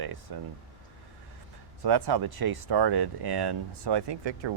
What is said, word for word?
And so that's how the chase started. And so I think Victor